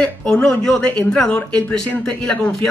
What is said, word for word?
o no yo de entrenador, el presente y la confianza